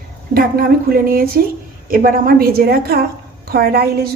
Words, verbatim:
ঢাকনা আমি খুলে নিয়েছি। এবার আমার ভেজে রাখা খয়রা ইলিশ